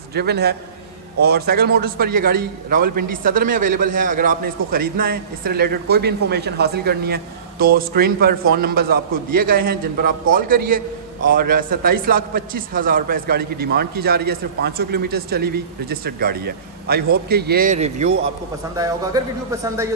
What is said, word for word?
Driven है और cycle Motors पर ये गाड़ी रावलपिंडी सदर में अवेलेबल है। अगर आपने इसको ख़रीदना है, इससे रिलेटेड कोई भी इन्फॉर्मेशन हासिल करनी है तो स्क्रीन पर फ़ोन नंबर्स आपको दिए गए हैं जिन पर आप कॉल करिए। और सत्ताईस लाख पच्चीस हज़ार रुपये इस गाड़ी की डिमांड की जा रही है। सिर्फ पाँच सौ किलोमीटर चली हुई रजिस्टर्ड गाड़ी है। आई होप कि ये रिव्यू आपको पसंद आया होगा। अगर वीडियो पसंद आई